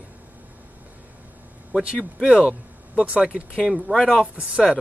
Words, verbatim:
What you build looks like it came right off the set